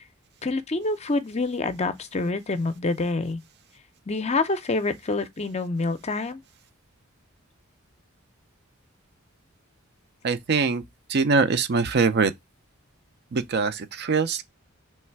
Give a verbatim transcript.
Filipino food really adapts the rhythm of the day. Do you have a favorite Filipino mealtime? I think dinner is my favorite because it feels